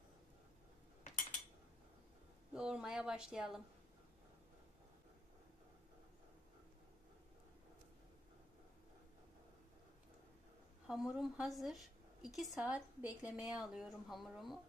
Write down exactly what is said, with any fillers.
yoğurmaya başlayalım. Hamurum hazır. iki saat beklemeye alıyorum hamurumu.